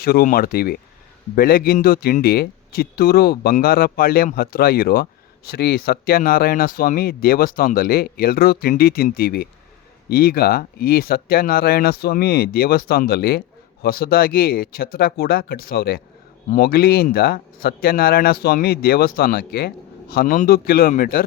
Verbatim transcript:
ಶುರು ಮಾಡ್ತೀವಿ. ಬೆಳಗಿಂದು ತಿಂಡಿ ಚಿತ್ತೂರು ಬಂಗಾರಪಾಳ್ಯಂ ಹತ್ರ ಇರೋ ಶ್ರೀ ಸತ್ಯನಾರಾಯಣ ಸ್ವಾಮಿ ದೇವಸ್ಥಾನದಲ್ಲಿ ಎಲ್ಲರೂ ತಿಂಡಿ ತಿಂತೀವಿ. ಈಗ ಈ ಸತ್ಯನಾರಾಯಣ ಸ್ವಾಮಿ ದೇವಸ್ಥಾನದಲ್ಲಿ ಹೊಸದಾಗಿ ಛತ್ರ ಕೂಡ ಕಟ್ಟಿಸವ್ರೆ. ಮೊಗಲಿಯಿಂದ ಸತ್ಯನಾರಾಯಣ ಸ್ವಾಮಿ ದೇವಸ್ಥಾನಕ್ಕೆ ಹನ್ನೊಂದು ಕಿಲೋಮೀಟರ್